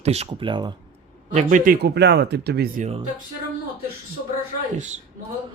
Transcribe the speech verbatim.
Ти ж купляла. А Якби ти купляла, ти б тобі зробила. Так все одно, ти ж соображаєш.